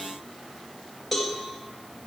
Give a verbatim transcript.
(no speech)